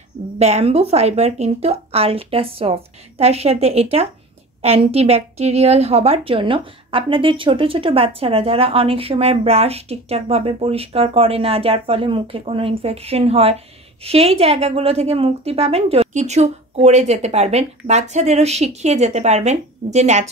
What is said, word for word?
bamboo fibre কিন্তু ultra soft, তার সাথে এটা অ্যান্টিব্যাকটেরিয়াল হবার জন্য আপনাদের ছোট ছোট বাচ্চারা যারা অনেক সময় ব্রাশ ঠিকঠাকভাবে পরিষ্কার করে না, যার ফলে মুখে কোনো ইনফেকশন হয়, সেই জায়গাগুলো থেকে মুক্তি পাবেন, কিছু করে যেতে পারবেন, বাচ্চাদেরও শিখিয়ে যেতে পারবেন যে ন্যাচারাল